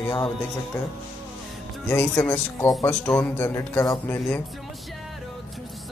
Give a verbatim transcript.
यहाँ आप देख सकते हैं, यहीं से मैं कॉपर स्टोन जनरेट करा अपने लिए।